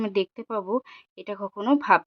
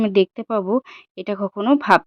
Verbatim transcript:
আমি দেখতে পাবো, এটা কখনো ভাব